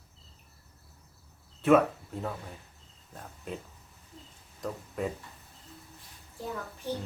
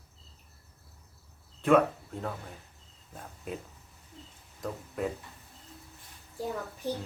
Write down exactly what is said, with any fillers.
จวดพี่น้องเลยลาบเป็ดต้มเป็ดแกงพริก